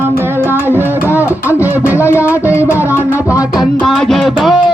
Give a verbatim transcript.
மேலாயேதோ அங்கே விளையாட்டை வரான பாக்கந்தாயேதோ